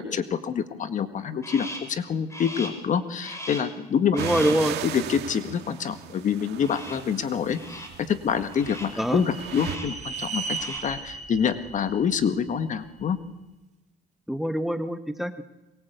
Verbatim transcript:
chuyển đổi công việc của họ nhiều quá, đôi khi là cũng sẽ không tin tưởng, đúng không? Nên là đúng như bạn Đúng rồi, đúng rồi. cái việc kiên trì cũng rất quan trọng, bởi vì mình như bạn và mình trao đổi ấy, cái thất bại là cái việc mà không Đó. gặp, đúng không? Nhưng mà quan trọng là cách chúng ta nhìn nhận và đối xử với nó như nào, đúng không? Đúng rồi, đúng rồi, đúng rồi, chính xác.